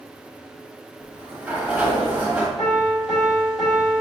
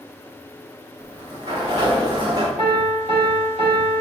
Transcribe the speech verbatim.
(no speech)